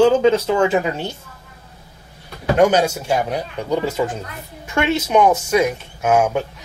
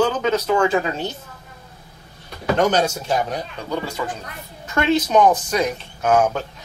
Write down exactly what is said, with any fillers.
A little bit of storage underneath. No medicine cabinet, but a little bit of storage underneath. Pretty small sink, uh, but